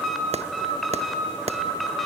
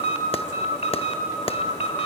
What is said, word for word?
(no speech)